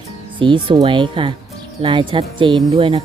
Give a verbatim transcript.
สีสวยค่ะลายชัดเจนด้วยนะคะ